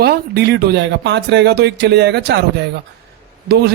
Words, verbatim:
delete हो जाएगा, पांच रहेगा तो एक चले जाएगा, चार हो जाएगा, दो